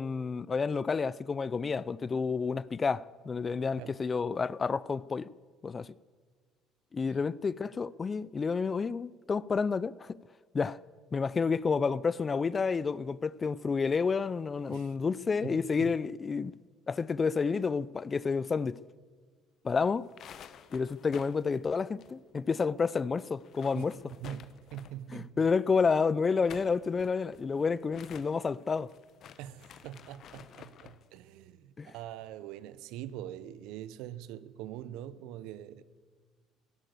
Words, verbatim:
habían locales así como de comida, ponte tú unas picadas, donde te vendían, qué sé yo, ar- arroz con pollo, cosas así. Y de repente, cacho, oye, y le digo a mi amigo, oye, weón, estamos parando acá. Ya, me imagino que es como para comprarse una agüita y, to- y comprarte un frugelé, weón, un, un- un dulce y seguir el- y hacerte tu desayunito, pues, pa- que sea un sándwich. Paramos y resulta que me doy cuenta que toda la gente empieza a comprarse almuerzo, como almuerzo. Pero eran como las nueve de la mañana, ocho nueve de la mañana, y los güeyes comiéndose el lomo saltado. Ah, bueno, sí, pues eso es su- común, ¿no? Como que